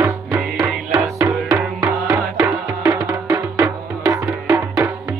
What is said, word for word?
(no speech)